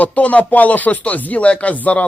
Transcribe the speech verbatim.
То напало щось, то з'їла якась зараза.